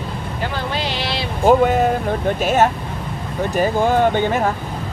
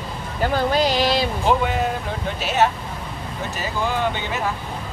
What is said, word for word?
Cảm ơn mấy em. Ủa của em, đội, đội trẻ hả? Đội trẻ của bê giê em ét hả?